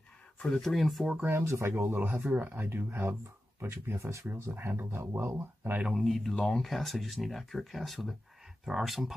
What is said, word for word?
For the three and four grams, if I go a little heavier, I do have Budget B F S reels that handle that well, and I don't need long casts, I just need accurate casts, so the, there are some